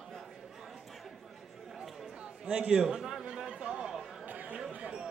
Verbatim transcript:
Thank you.